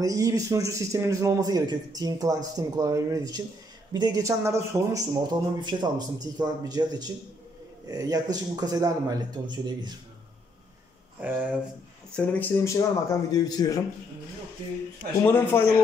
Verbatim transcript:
İyi bir sunucu sistemimizin olması gerekiyor Team Client sistemi kullanabilmeniz için. Bir de geçenlerde sormuştum. Ortalama bir fiyat almıştım Team Client bir cihaz için. Ee, yaklaşık bu kasayla aynı maliyette, onu söyleyebilirim. Ee, söylemek istediğim bir şey var mı Hakan? Videoyu bitiriyorum. Yok, umarım faydalı